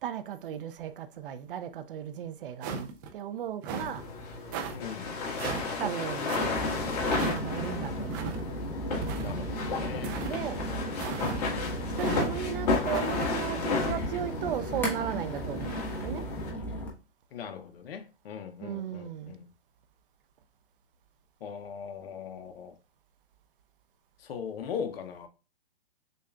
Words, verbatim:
誰かといる生活がいい、誰かといる人生がいいって思うから、多分いるんだと思う。で、一人になって思う気持ちが強いとそうならないんだと思うんですよね。なるほどね。うんうんうんうん。ああ、そう思うかな。